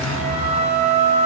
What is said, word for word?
(no speech)